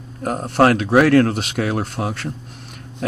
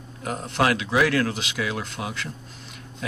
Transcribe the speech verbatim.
uh, find the gradient of the scalar function.